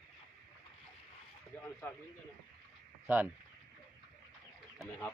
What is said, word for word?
Saan? Ano hap?